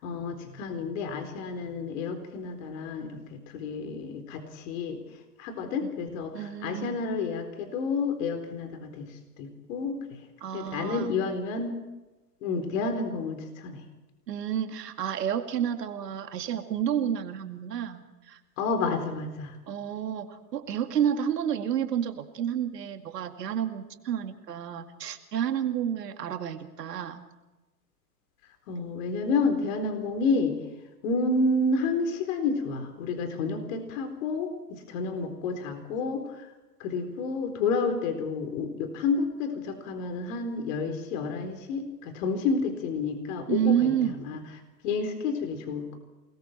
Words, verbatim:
어, 직항인데 아시아나는 에어 캐나다랑 이렇게 둘이 같이 하거든. 그래서 음. 아시아나를 예약해도 에어 캐나다가 될 수도 있고 그래. 근데 아. 나는 이왕이면 음, 대한항공을 추천해. 음, 아, 에어 캐나다와 아시아나 공동 운항을 하는구나. 어, 맞아, 맞아. 어, 어, 에어 캐나다 한 번도 이용해 본 적 없긴 한데, 너가 대한항공 추천하니까 대한항공을 알아봐야겠다. 어, 왜냐면 대한항공이 운항 시간이 좋아. 우리가 저녁 때 타고 이제 저녁 먹고 자고 그리고 돌아올 때도 오- 한국에 도착하면 한 열 시, 열한 시, 그러니까 점심 때쯤이니까 오고 갈 때 음, 아마 비행 스케줄이 좋을 거야.